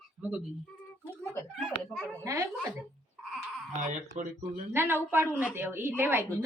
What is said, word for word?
મૂકી દીધી મૂકી દે મૂકી દે પકડ હા એક થોડી કુલ ના ના ઉપાડવું નથી ઈ લેવાય ગયું